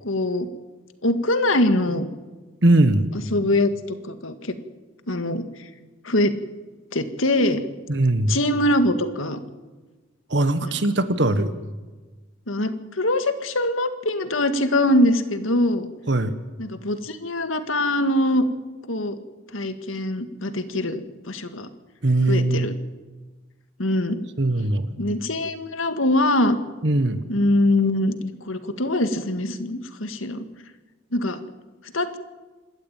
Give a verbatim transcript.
こう、屋内のうん。遊ぶやつとかが結構、あの、増えてて、うん。チームラボとか、あ、なんかなんか、聞いたことある。なんかプロジェクションマッピングとは違うんですけど、はい。なんか没入型の、こう、体験ができる場所がえ増えてる。ー、うん。そうなんだ。で、チームラボは、うん。うーん、これ言葉で説明するの難しいな。なんか、二つ、